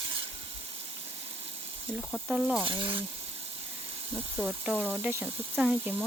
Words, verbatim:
nó khó to lọ nốt ruột trâu nó để sản xuất ra chỉ